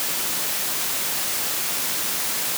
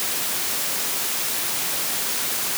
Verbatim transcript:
(no speech)